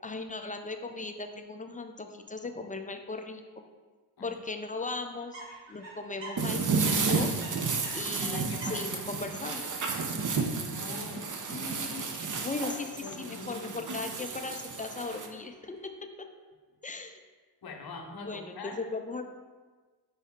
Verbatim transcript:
Ay, no, hablando de comida, tengo unos antojitos de comerme algo rico. ¿Por qué no vamos, nos comemos alguito y seguimos conversando? Bueno, sí, sí, sí, mejor, mejor cada quien para su casa a dormir. Bueno, vamos a Bueno, entonces comprar. vamos a...